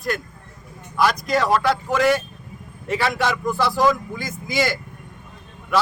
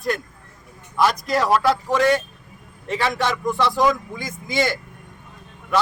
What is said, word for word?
আজকে হঠাৎ করে এখানকার প্রশাসন পুলিশ নিয়ে